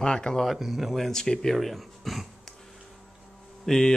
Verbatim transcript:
parking lot and the landscape area. The